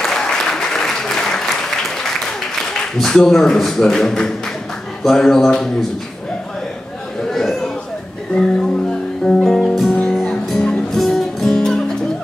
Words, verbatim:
I'm still nervous, but I'm glad you're all like the music. Okay.